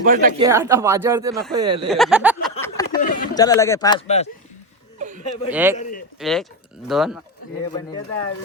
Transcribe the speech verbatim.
बटाके आता माझ्यावरती नको यायला. चला लगे पाच पाच एक एक दोन